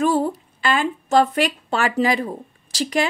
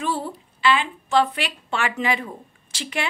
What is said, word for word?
True and perfect partner हो, ठीक है।